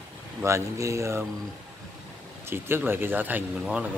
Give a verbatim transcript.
và những cái um, chỉ tiếc là cái giá thành của nó là